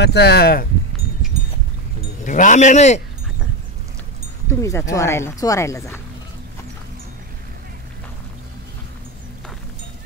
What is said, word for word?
राम्याने तुम्ही जा चोरायला चोरायला जा.